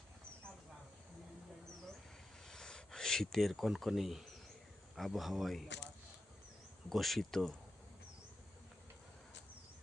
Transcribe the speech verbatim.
শীতের কনকনে আবহাওয়ায় গসিত